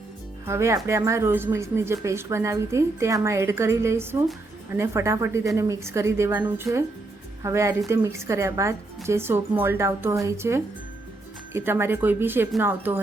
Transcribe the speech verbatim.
હવે આપણે આમાં રોઝ મિલ્કની જે પેસ્ટ બનાવી હતી તે આમાં એડ કરી લઈશું અને ફટાફટી તેને મિક્સ કરી દેવાનું છે। હવે આ રીતે મિક્સ કર્યા બાદ જે સોપ મોલ્ડ આવતો હોય છે એ તમારે કોઈ બી શેપનો આવતો હોય